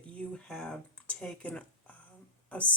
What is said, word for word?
you have taken um, a